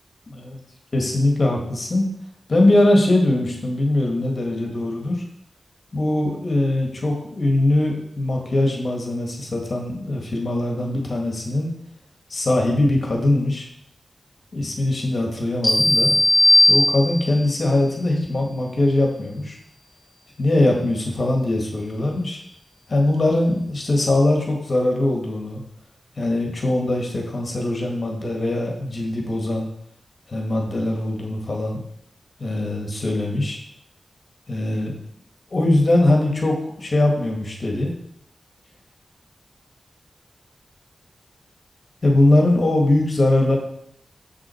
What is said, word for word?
Evet, kesinlikle haklısın. Ben bir ara şey duymuştum, bilmiyorum ne derece doğrudur. Bu e, çok ünlü makyaj malzemesi satan e, firmalardan bir tanesinin sahibi bir kadınmış. İsmini şimdi hatırlayamadım da. İşte o kadın kendisi hayatında hiç ma- makyaj yapmıyormuş. Niye yapmıyorsun falan diye soruyorlarmış. Yani bunların işte sağlığa çok zararlı olduğunu, yani çoğunda işte kanserojen madde veya cildi bozan e, maddeler olduğunu falan e, söylemiş. E, O yüzden hani çok şey yapmıyormuş dedi. E bunların o büyük zararlar